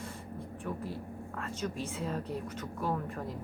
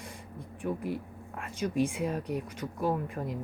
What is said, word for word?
이쪽이 아주 미세하게 두꺼운 편인데